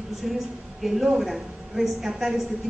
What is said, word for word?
instituciones que logran rescatar este tipo